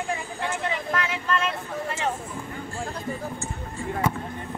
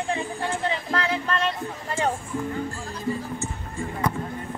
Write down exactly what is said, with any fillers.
Balik, balik, balik.